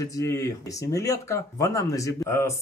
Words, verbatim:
Семилетка в анамнезе